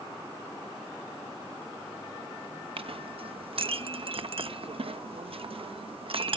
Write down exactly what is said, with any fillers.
(no speech)